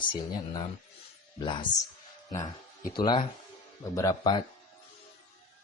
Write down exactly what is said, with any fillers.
hasilnya enam belas. Nah, itulah beberapa